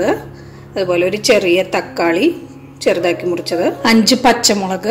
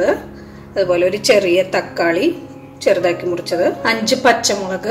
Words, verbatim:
അതുപോലെ ഒരു ചെറിയ തക്കാളി ചെറുതാക്കി മുറിച്ചത്, അഞ്ച് പച്ചമുളക്,